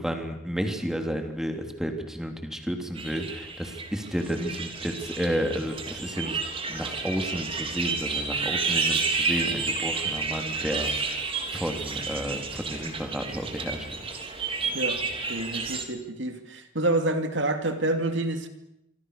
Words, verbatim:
irgendwann mächtiger sein will, als Palpatine und ihn stürzen will, das ist ja dann nicht jetzt, äh, also das ist ja nicht nach außen zu sehen, sondern nach außen hin zu sehen, ein gebrochener Mann, der von, äh, von dem Imperator beherrscht wird. Ja, definitiv, definitiv. Ich muss aber sagen, der Charakter Palpatine ist